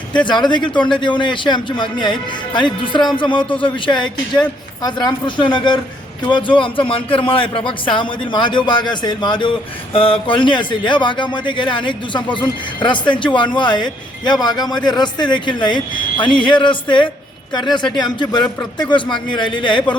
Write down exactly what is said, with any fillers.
ते झाडं देखील तोडण्यात येऊ नये अशी आमची मागणी आहे. आणि दुसरा आमचा महत्त्वाचा विषय आहे की जे आज रामकृष्णनगर किंवा जो आमचा मानकर माळा आहे प्रभाग सहामधील महादेव बाग असेल, महादेव कॉलनी असेल, या भागामध्ये गेल्या अनेक दिवसांपासून रस्त्यांची वानवा आहेत. या भागामध्ये रस्ते देखील नाहीत आणि हे रस्ते करण्यासाठी आमची बर प्रत्येक वेळेस मागणी राहिलेली आहे.